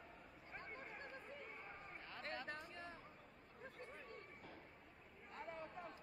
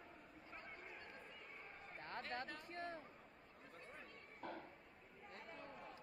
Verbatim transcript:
Daar, daar,